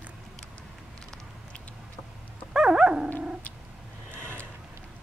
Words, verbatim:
(no speech)